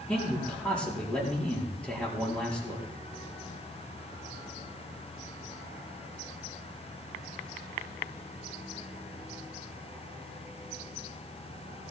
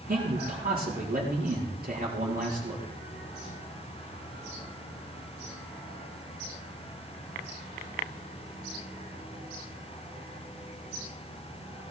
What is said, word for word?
Can't you possibly let me in to have one last look?